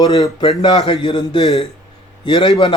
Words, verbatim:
ஒரு பெண்ணாக இருந்து இறைவன்